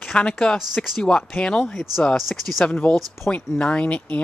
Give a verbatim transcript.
Konica sixty watt panel. It's uh, sixty-seven volts, zero point nine amp.